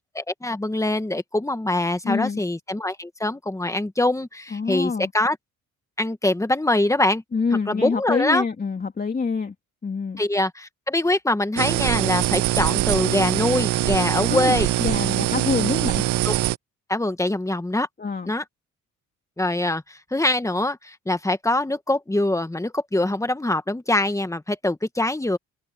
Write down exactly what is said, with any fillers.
Sẽ, a, bưng lên để cúng ông bà, sau đó Ừm. thì sẽ mời hàng xóm cùng ngồi ăn chung, thì sẽ Ồ! có ăn kèm với bánh mì đó bạn, hoặc Ừm, là nghe bún hợp đồ lý nữa đó. nha, ừm, hợp lý nha. Ừm. Thì, ờ, cái bí quyết mà mình thấy nha là phải chọn từ gà nuôi, gà ở Ừm, quê. gà thả vườn, đúng hông bạn? Đúng, thả vườn chạy vòng vòng đó, Ờ. nó. Rồi, ờ, thứ hai nữa là phải có nước cốt dừa, mà nước cốt dừa hông có đóng hộp, đóng chai nha, mà phải từ cái trái dừa.